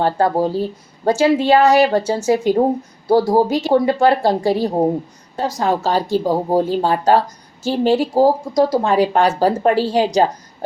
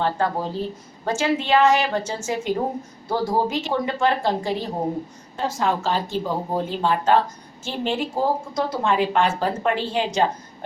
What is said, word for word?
माता बोली, वचन दिया है, वचन से फिरूं तो धोबी के कुंड पर कंकरी होऊं। तब साहूकार की बहू बोली, माता कि मेरी कोख तो तुम्हारे पास बंद पड़ी है, जा